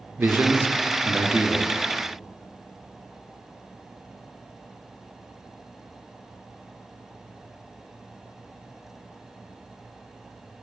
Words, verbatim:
Visions multi-year.